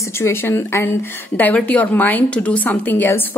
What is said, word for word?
situation and divert your mind to do something else.